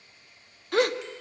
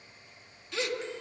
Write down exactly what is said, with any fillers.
(no speech)